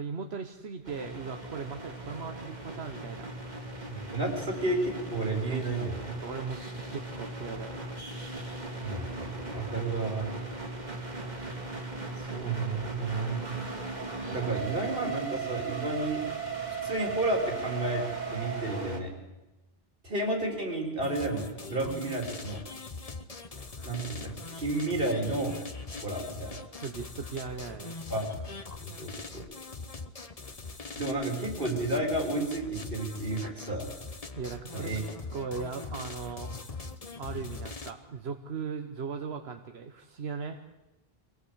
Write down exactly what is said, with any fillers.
胃もたれしすぎて、うわ、これまさにこのまま次パターンみたいな。ナッツ系結構俺見えない。俺も結構嫌いだ。なんか、わかるわ。そうなんだ。だから意外な、なんかさ、今に、普通にホラーって考えて見てるんだよね。テーマ的にあれだよね、ブラックミラーとかの、なんていうの、近未来のホラーみたいな。ディストピアじゃない。あ、そうそうそう。でもなんか結構時代が追いついてきてるっていうかさ、いやだからすごい、あの、ある意味なんか、俗、ゾワゾワ感っていうか不思議だね。